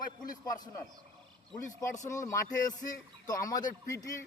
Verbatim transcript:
police personnel police personnel মাঠে এসে তো আমাদের পিটি